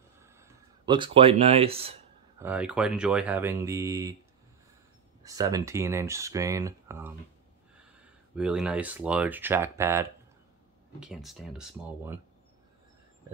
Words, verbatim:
Looks quite nice. I quite enjoy having the seventeen inch screen. Um, really nice large trackpad. I can't stand a small one.